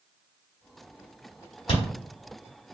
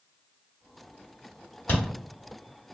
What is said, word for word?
(no speech)